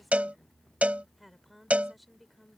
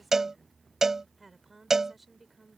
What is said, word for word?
Had a palm possession become